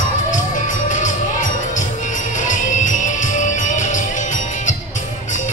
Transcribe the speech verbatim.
(no speech)